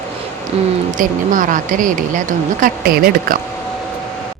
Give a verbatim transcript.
തെന്നി മാറാത്ത രീതിയിൽ അതൊന്ന് കട്ട് ചെയ്തെടുക്കാം.